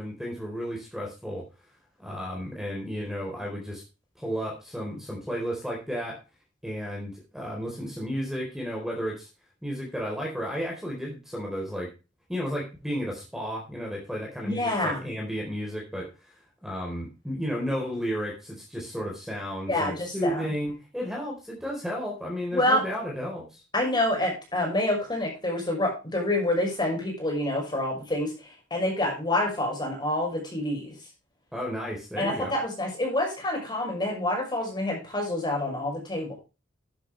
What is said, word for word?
when things were really stressful. Um, and, you know, I would just pull up some, some playlists like that and um, listen to some music, you know, whether it's music that I like, or I actually did some of those, like, you know, it was like being at a spa, you know, they play that kind of music, yeah. like ambient music, but, um, you know, no lyrics. It's just sort of sounds yeah, and just soothing. Sound. It helps. It does help. I mean, there's well, no doubt it helps. I know at uh, Mayo Clinic, there was the, the room where they send people, you know, for all the things, and they've got waterfalls on all the T Vs. Oh, nice. There and I thought go. that was nice. It was kind of calming. They had waterfalls and they had puzzles out on all the table.